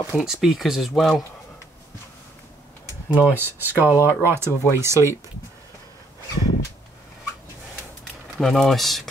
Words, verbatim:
Point speakers as well. Nice skylight right above where you sleep. And a nice